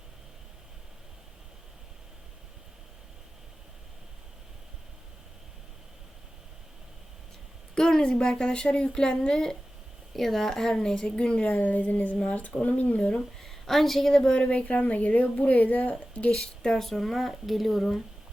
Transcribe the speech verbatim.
Gördüğünüz gibi arkadaşlar yüklendi ya da her neyse güncellediniz mi artık onu bilmiyorum. Aynı şekilde böyle bir ekran da geliyor. Buraya da geçtikten sonra geliyorum.